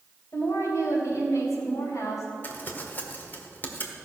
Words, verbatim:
The more I knew of the inmates of Morehouse,